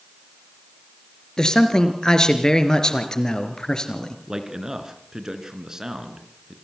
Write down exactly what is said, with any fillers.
There's something I should very much like to know, personally. Like enough to judge from the sound. It